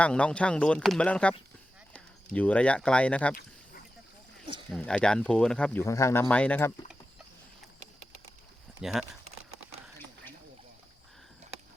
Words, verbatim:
ช่างน้องช่างโดนขึ้นมาแล้วนะครับอยู่ระยะไกลนะครับอาจารย์โพนะครับอยู่ข้างๆน้ำไม้นะครับเนี่ยฮะ